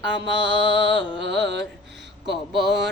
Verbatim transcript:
আমার কবর